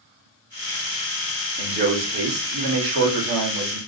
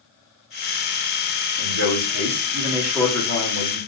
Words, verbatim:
In Joey's case, even a shorter time was